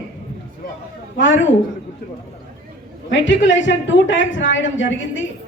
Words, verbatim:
వారు matriculation two times రాయడం జరిగింది.